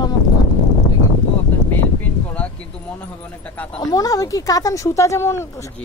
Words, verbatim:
মনে হবে কি কাতান সুতা যেমন